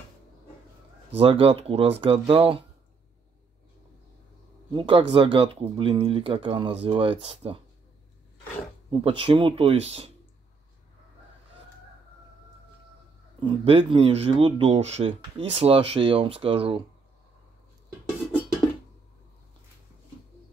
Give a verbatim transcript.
Загадку разгадал. Ну как загадку, блин, или как она называется-то? Ну почему, то есть, бедные живут дольше и слаще, я вам скажу.